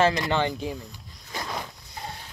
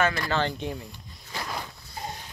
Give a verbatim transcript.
I'm in Nine Gaming.